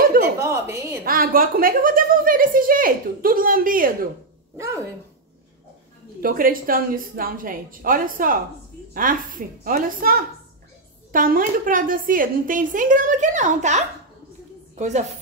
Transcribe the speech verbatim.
Devolve ainda. Ah, agora como é que eu vou devolver desse jeito? Tudo lambido. Não, eu... Tô acreditando nisso não, gente. Olha só. Aff, olha só. Tamanho do prato da Cida. Não tem cem gramas aqui não, tá? Coisa